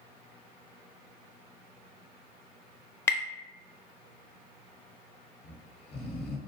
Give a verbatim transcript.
(no speech)